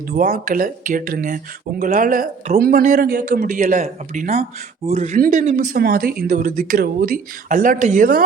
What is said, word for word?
துஆக்களை கேட்டுருங்க. உங்களால் ரொம்ப நேரம் கேட்க முடியலை அப்படின்னா ஒரு ரெண்டு நிமிஷமாவது இந்த ஒரு திக்ரை ஓதி அல்லாட்ட ஏதாவது